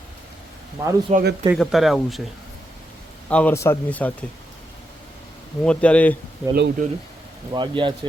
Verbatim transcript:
મારું સ્વાગત કંઈક અત્યારે આવું છે આ વરસાદની સાથે. હું અત્યારે વહેલો ઉઠ્યો છું, વાગ્યા છે